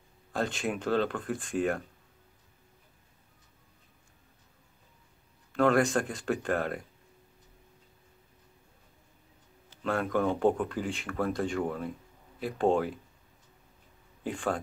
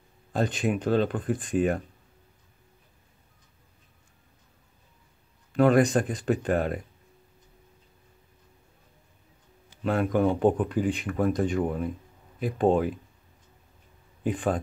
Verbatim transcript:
al centro della profezia. Non resta che aspettare. Mancano poco più di cinquanta giorni e poi i fatti